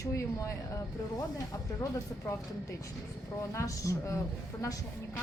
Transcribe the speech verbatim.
чуємо природи, а природа – це про автентичність, про наш, про нашу унікальність.